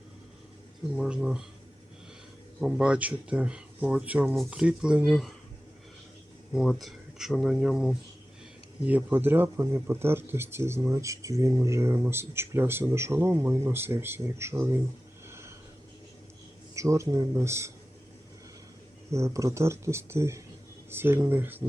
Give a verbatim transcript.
Це можна побачити по цьому кріпленню. От, якщо на ньому є подряпини, потертості, значить він вже чіплявся до шолому і носився. Якщо він чорний, без протертостей сильних,